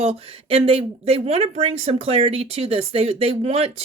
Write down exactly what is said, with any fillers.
and they they want to bring some clarity to this. They they want